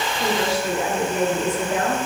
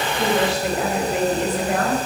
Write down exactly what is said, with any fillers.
Pretty much the other day, Isabel.